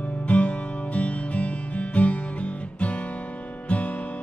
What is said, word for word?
(no speech)